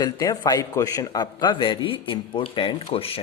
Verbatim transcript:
चलते हैं five question आपका वेरी इंपॉर्टेंट क्वेश्चन।